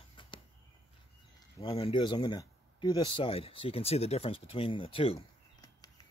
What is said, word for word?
What I'm going to do is I'm going to do this side so you can see the difference between the two.